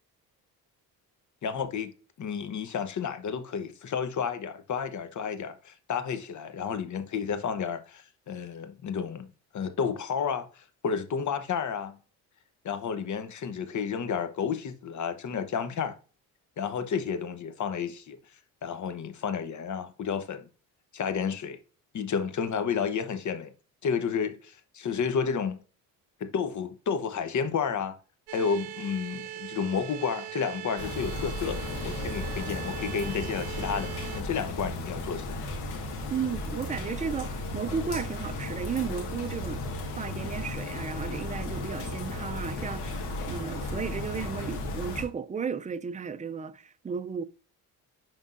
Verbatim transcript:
然后给你你想吃哪个都可以，稍微抓一点儿，抓一点儿，抓一点儿，搭配起来，然后里面可以再放点儿呃那种呃豆腐泡啊，或者是冬瓜片儿啊，然后里边甚至可以扔点儿枸杞子啊，扔点儿姜片儿，然后这些东西放在一起，然后你放点盐啊、胡椒粉，加一点水，一蒸，蒸出来味道也很鲜美。这个就是是所以说这种豆腐豆腐海鲜罐儿啊。还有嗯这种蘑菇罐儿，这两个罐儿是最有特色的。我先给你推荐，我可以给你再介绍其他的。这两个罐儿你一定要做起来。嗯，我感觉这个蘑菇罐儿挺好吃的，因为蘑菇这种放一点点水啊，然后这应该就比较鲜汤啊，像嗯，所以这就为什么我们吃火锅有时候也经常有这个蘑菇